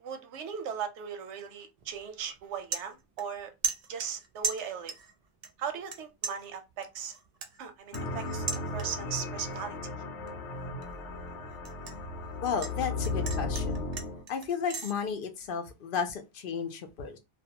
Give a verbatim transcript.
Would winning the lottery really change who I am or just the way I live? How do you think money affects I mean affects a person's personality? Well, that's a good question. I feel like money itself doesn't change a person.